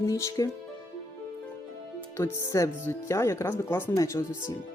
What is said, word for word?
Нічки. Тут це взуття якраз би класно мечило з усім.